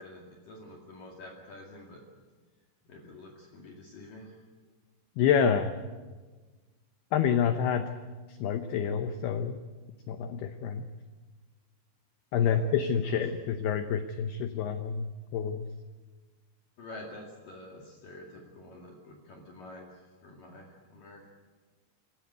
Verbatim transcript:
Uh, it doesn't look the most appetizing, but maybe the looks can be deceiving. Yeah. I mean, I've had smoked eel, so it's not that different. And their fish and chips is very British as well, of course. Right, that's the stereotypical one that would come to mind for my America.